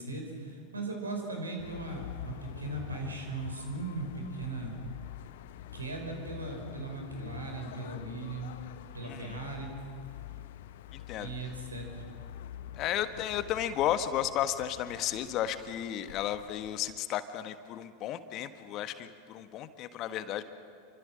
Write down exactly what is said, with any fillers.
Mas eu posso também ter uma, uma pequena paixão, sim, uma pequena queda pela, pela McLaren, pela Williams, pela Ferrari. Entendo. E etcétera. É, eu, tenho, eu também gosto, gosto bastante da Mercedes. Acho que ela veio se destacando aí por um bom tempo. Acho que por um bom tempo, na verdade,